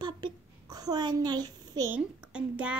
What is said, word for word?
puppy corn, I think, and that